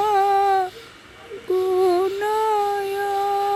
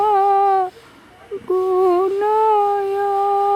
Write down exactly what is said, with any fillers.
গুণ